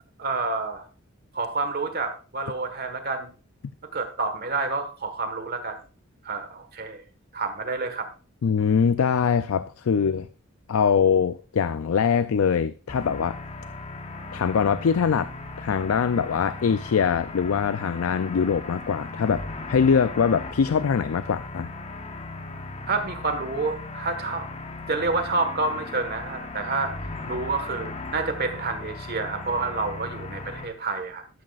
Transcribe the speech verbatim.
เอ่อขอความรู้จากวาโลแทนแล้วกันถ้าเกิดตอบไม่ได้ก็ขอความรู้แล้วกันเอ่อโอเคถามมาได้เลยครับอืมได้ครับคือเอาอย่างแรกเลยถ้าแบบว่าถามก่อนว่าพี่ถนัดทางด้านแบบว่าเอเชียหรือว่าทางด้านยุโรปมากกว่าถ้าแบบให้เลือกว่าแบบพี่ชอบทางไหนมากกว่าอ่ะถ้ามีความรู้ถ้าชอบจะเรียกว่าชอบก็ไม่เชิงนะแต่ถ้ารู้ก็คือน่าจะเป็นทางเอเชียครับเพราะว่าเราก็อยู่ในประเทศไทยครับ